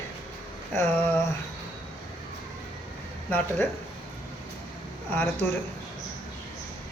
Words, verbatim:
നാട്ടിൽ ആലത്തൂർ